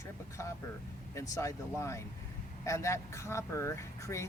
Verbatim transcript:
strip of copper inside the line, and that copper creates